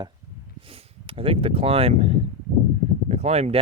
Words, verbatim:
I think the climb, the climb down